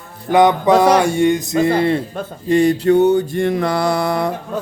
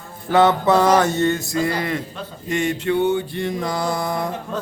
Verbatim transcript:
La pa yesi, ye pyo jina.